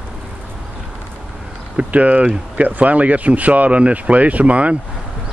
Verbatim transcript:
But uh, got, finally got some sod on this place of mine.